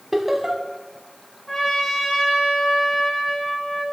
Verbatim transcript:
(no speech)